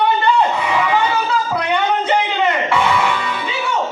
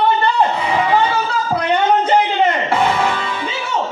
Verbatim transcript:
ప్రయాణం చేయడమే. నీకు